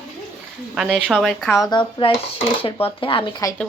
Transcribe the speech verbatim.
মানে সবাই খাওয়া দাওয়া প্রায় শেষের পথে, আমি খাইতে